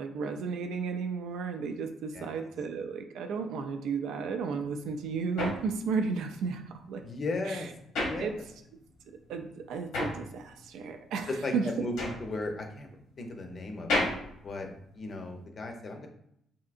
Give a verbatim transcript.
like, resonating anymore, and they just decide Yes. to, like, "I don't wanna do that. I don't wanna listen to you. Like, I'm smart enough now." Like, Yes, yes. it's just a it's a disaster. Just like that movie to where I can't think of the name of it, but, you know, the guy said, "I'm gonna"